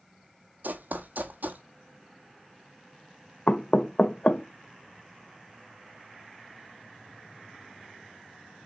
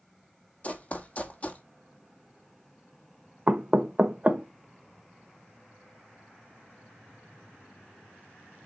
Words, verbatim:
(no speech)